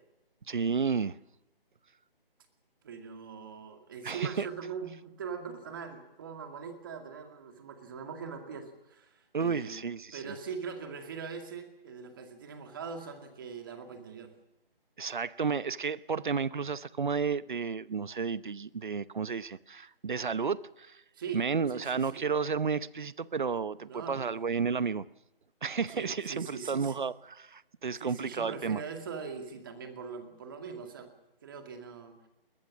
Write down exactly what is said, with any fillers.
Sí. Pero encima yo tengo un tema personal, como me molesta tener que se me mojen los pies. Uy, eh, sí, sí. Pero sí. sí creo que prefiero ese, el de los calcetines mojados, antes que la ropa interior. Exacto, me- es que por tema incluso hasta como de, de, no sé, de, de- de- ¿cómo se dice? De salud, Sí, men, o sí, sea, sí, no quiero sí. ser muy explícito, pero te puede No, pasar algo ahí no. en el amigo. Sí, Si sí, siempre sí, estás sí, sí. mojado, entonces es Sí, sí, yo complicado el prefiero tema. eso y sí, también por lo, por lo mismo, o sea, creo que no.